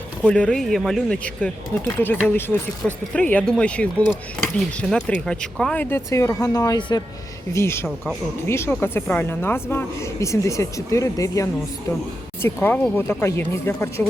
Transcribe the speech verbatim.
кольори, є малюночки. Ну тут вже залишилось їх просто три. Я думаю, що їх було більше. На три гачка йде цей органайзер. Вішалка. От, вішалка, це правильна назва. вісімдесят чотири дев'яносто. Цікавого, така ємність для харчової